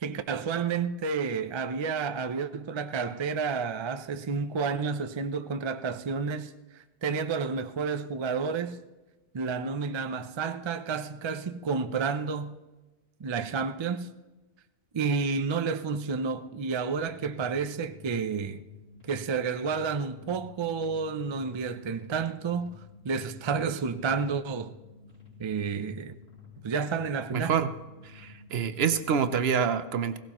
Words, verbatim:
que casualmente había abierto la cartera hace cinco años haciendo contrataciones, teniendo a los mejores jugadores, la nómina más alta, casi casi comprando la Champions, y no le funcionó. Y ahora que parece que, que se resguardan un poco, no invierten tanto, les está resultando, eh, pues ya están en la final. Mejor. Eh, es como te había comentado